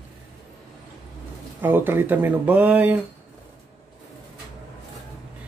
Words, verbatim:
A outra ali também no banho.